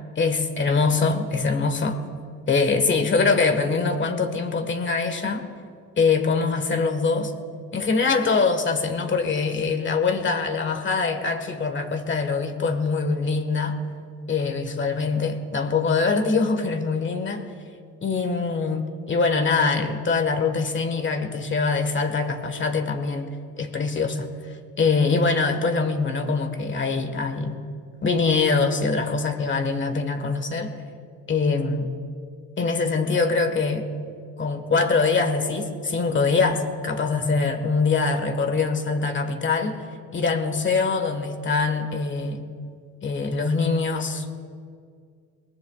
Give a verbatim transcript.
Es hermoso, es hermoso. Eh, sí, yo creo que dependiendo cuánto tiempo tenga ella, eh, podemos hacer los dos. En general todos hacen, ¿no? Porque eh, la vuelta, la bajada de Cachi por la Cuesta del Obispo es muy linda eh, visualmente. Da un poco de vértigo, pero es muy linda. Y, mm, y bueno, nada, toda la ruta escénica que te lleva de Salta a Cafayate también es preciosa. Eh, y bueno, después lo mismo, ¿no? Como que hay, hay viñedos y otras cosas que valen la pena conocer. Eh, en ese sentido, creo que con cuatro días, decís, cinco días, capaz de hacer un día de recorrido en Salta Capital, ir al museo donde están eh, eh, los niños